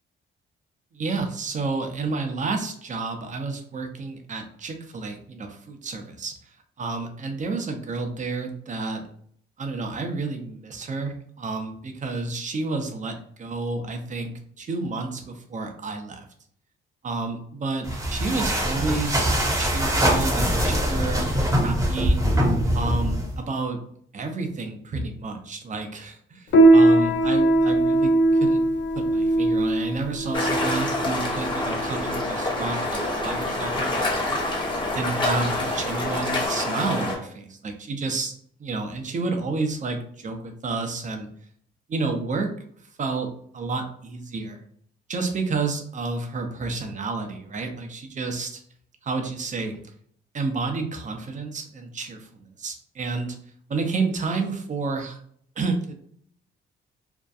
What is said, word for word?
Yeah, so in my last job, I was working at Chick-fil-A, you know, food service. Um, and there was a girl there that I don't know, I really miss her um because she was let go, I think, two months before I left. Um, but she was always cheerful and chipper and happy um about everything pretty much. Like um I I really couldn't put my finger on it. I never saw somebody who could, you know, come to a restaurant or have a coffee that didn't have a genuine smile on their face. Like she just, you know, and she would always like joke with us and you know, work felt a lot easier just because of her personality, right? Like she just, how would you say, embodied confidence and cheerfulness. And when it came time for